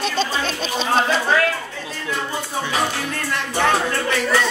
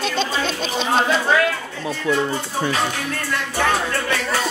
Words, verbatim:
I'm gonna put her with the princess.